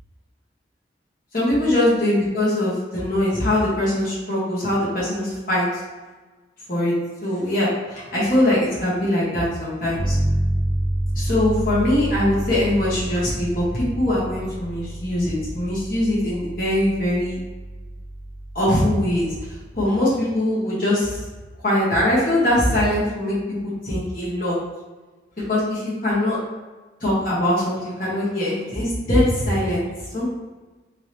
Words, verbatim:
Some people just do it because of the noise, how the person struggles, how the person fights for it. So yeah, I feel like it can be like that sometimes. So for me, I would say everyone should just sleep, but people are going to misuse it, misuse it in very, very awful ways. But most people will just quiet down. And I feel that silence will make people think a lot. Because if you cannot talk about something, you cannot hear it, it's dead silence. Some